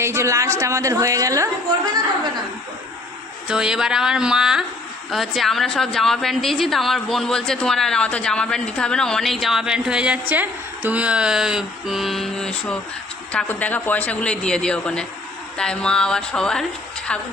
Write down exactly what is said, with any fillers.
এই যে লাস্ট আমাদের হয়ে গেল। তো এবার আমার মা হচ্ছে আমরা সব জামা প্যান্ট দিয়েছি, তো আমার বোন বলছে তোমার আর অত জামা প্যান্ট দিতে হবে না, অনেক জামা প্যান্ট হয়ে যাচ্ছে, তুমি ঠাকুর দেখা পয়সাগুলোই দিয়ে দিও ওখানে। তাই মা আবার সবার ঠাকুর